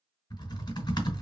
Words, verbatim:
(no speech)